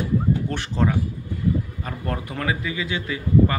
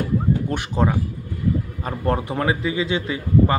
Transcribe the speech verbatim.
বোস করা। আর বর্ধমানের দিকে যেতে বা